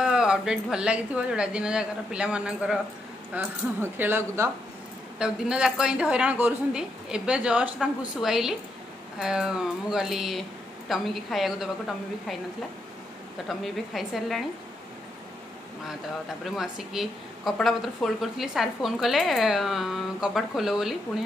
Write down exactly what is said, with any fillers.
update भल लगी जोड़ा दिन जाक पिला खेलकूद तो दिन जाक एमती हैरान करुँचे जस्ट शुआईली मु गली टमी की खाया देवाक टमी भी खाई नाला तो टमी भी खाई सारा तो तापर मुझे कपड़ा पत्र फोल्ड करी सार फोन कले कबाट खोल बोली पुणी